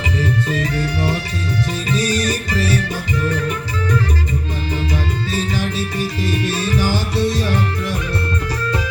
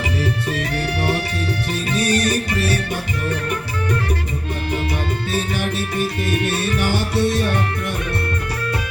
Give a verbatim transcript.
తెచ్చిరి మోచించి ప్రేమతో కృపను బట్టి నడిపితివి నాదు యాత్రలో